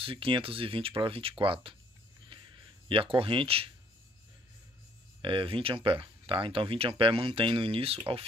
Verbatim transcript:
quinhentos e vinte para vinte e quatro. E a corrente é vinte amperes, tá? Então vinte amperes mantém no início ao fim.